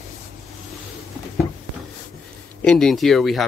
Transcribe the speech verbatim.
In the interior we have